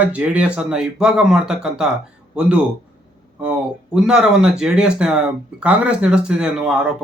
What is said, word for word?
J D S ಅನ್ನ ಇಬ್ಬಾಗ ಮಾಡ್ತಕ್ಕಂಥ ಒಂದು ಹುನ್ನಾರವನ್ನ ಜೆ ಡಿ ಎಸ್ ಕಾಂಗ್ರೆಸ್ ನಡೆಸ್ತಿದೆ ಅನ್ನುವ ಆರೋಪ